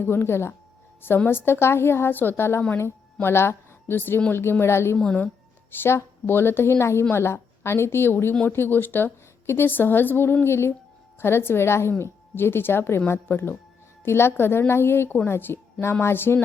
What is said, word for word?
निघून गेला. समजतं काही हा स्वतःला म्हणे. मला दुसरी मुलगी मिळाली म्हणून. शा, बोलतही नाही मला, आणि ती एवढी मोठी गोष्ट किती सहज बोलून गेली. खरंच वेडा आहे मी जे तिच्या प्रेमात पडलो. तिला कदर नाही आहे कोणाची, ना माझी